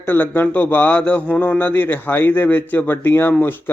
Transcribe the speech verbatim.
ਲੱਗਣ ਤੋਂ ਬਾਅਦ ਹੁਣ ਉਹਨਾਂ ਦੀ ਰਿਹਾਈ ਦੇ ਵਿੱਚ ਵੱਡੀਆਂ ਮੁਸ਼ਕਲ